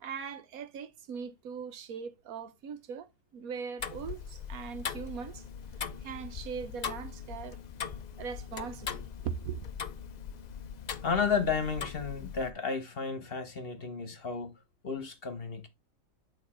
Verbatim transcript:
And ethics meet to shape a future where wolves and humans can share the landscape responsibly. Another dimension that I find fascinating is how wolves communicate.